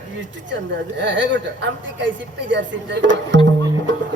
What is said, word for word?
ಇಷ್ಟು ಚಂದ ಅದು ಹೇಗುಂಟು ಹಂಪಿ ಕೈ ಸಿಪ್ಪೆ ಜಾರ್ಸಿ